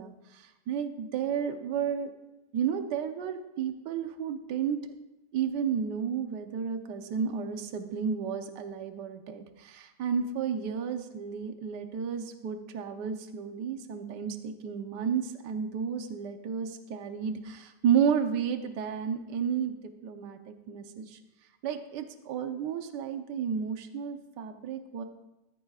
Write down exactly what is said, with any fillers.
Like there were, you know, there were people who didn't even know whether a cousin or a sibling was alive or dead. And for years, le- letters would travel slowly, sometimes taking months, and those letters carried more weight than any diplomatic message. Like it's almost like the emotional fabric was